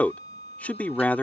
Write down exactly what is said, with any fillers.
should be rather